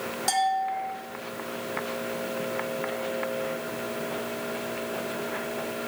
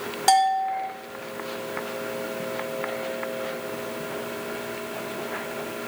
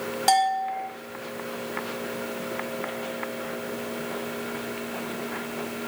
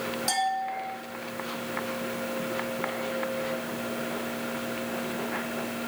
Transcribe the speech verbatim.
(no speech)